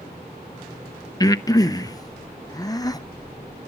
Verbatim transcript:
(no speech)